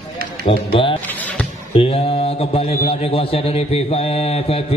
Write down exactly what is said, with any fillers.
Kembali, ya kembali berada kuasa dari Viva